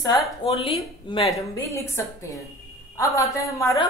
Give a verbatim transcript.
Sir, only madam भी लिख सकते हैं। अब आता है हमारा